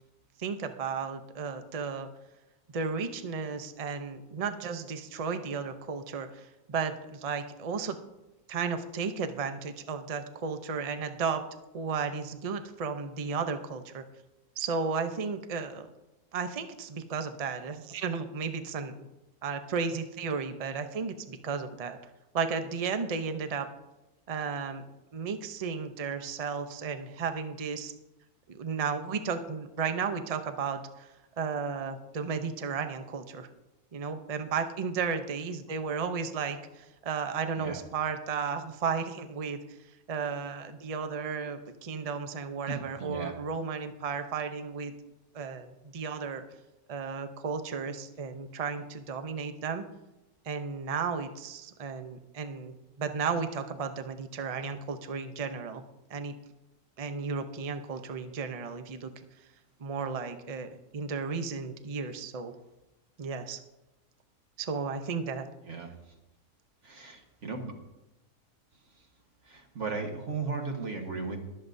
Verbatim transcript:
think about uh, the the richness and not just destroy the other culture, but like also kind of take advantage of that culture and adopt what is good from the other culture. So I think uh, I think it's because of that. I don't know, maybe it's an, a crazy theory, but I think it's because of that. Like at the end, they ended up um, mixing themselves and having this. Now we talk right now we talk about uh, the Mediterranean culture, you know, and back in their days they were always like uh, I don't know, Yeah. Sparta fighting with uh, the other kingdoms and whatever, or Yeah. Roman Empire fighting with uh, the other uh, cultures and trying to dominate them. And now it's and and but now we talk about the Mediterranean culture in general, and it and European culture in general. If you look more like uh, in the recent years, so yes. So I think that Yeah. You know, b- but I wholeheartedly agree with